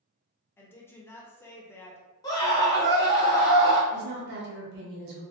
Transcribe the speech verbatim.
And did you not say that? It's not that your opinion is